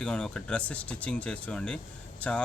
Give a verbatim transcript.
ఒక dress stitching చేసి చూడండి. చాలా